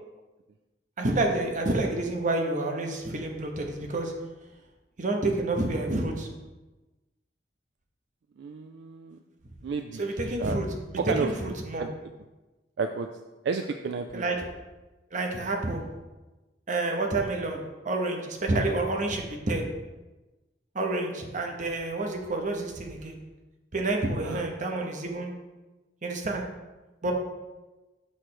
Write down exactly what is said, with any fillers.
I feel like the, I feel like the reason why you are always feeling bloated is because you don't take enough uh, fruits. Mm, So be maybe. taking Sure. fruits, be What kind taking of fruits fruit are you more, taking? Like what? I used to take pineapple. like like apple, uh, watermelon, orange. Especially or- orange should be ten. Orange and uh, what's it called? What's this thing again? Pineapple. Uh, that one is even. You understand? But